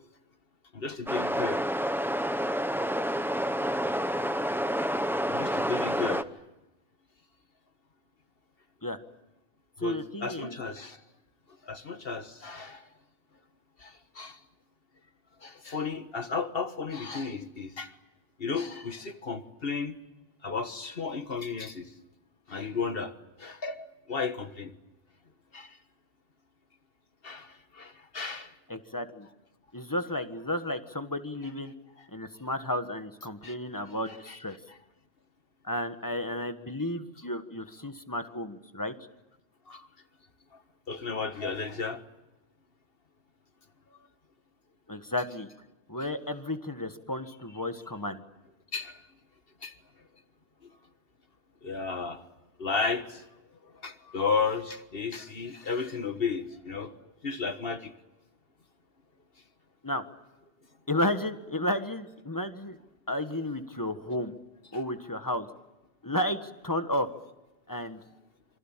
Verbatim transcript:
Just to take care, just to take care. Yeah. So the But thing as much is, as as much as funny as how, how funny the thing is is you know we still complain about small inconveniences and you wonder why you complain. exactly. It's just like it's just like somebody living in a smart house and is complaining about the stress. And I and I believe you've you've seen smart homes, right? Talking about the Alexa, Exactly. Where everything responds to voice command. yeah, light, doors, A C, everything obeys, you know. Feels like magic. Now, imagine imagine imagine arguing with your home or with your house. Light turn off and